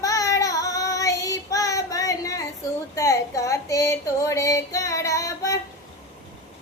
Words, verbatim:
बड़ाई पवन सुत कहते तोड़े कर